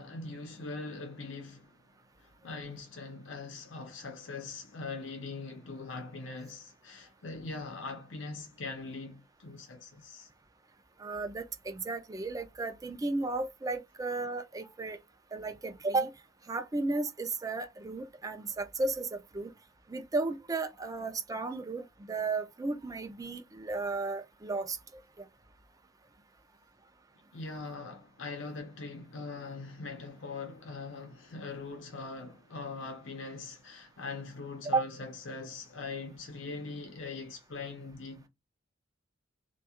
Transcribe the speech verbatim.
unusual belief uh, instant as of success uh, leading to happiness. Uh, yeah, happiness can lead to success. Uh, that's exactly like uh, thinking of like uh, if it, like a tree. Happiness is a root and success is a fruit. Without a, a strong root, the fruit might be uh, lost. Yeah. Yeah, I love the tree uh, metaphor. Uh, roots are uh, happiness and fruits are success. Uh, it's really uh, explain the